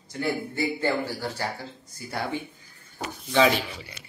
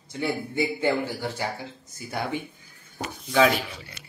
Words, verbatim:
चलिए देखते हैं उनके घर जाकर, सीधा अभी गाड़ी में हो जाएंगे।